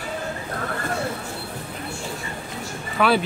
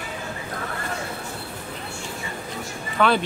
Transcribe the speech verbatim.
Hi.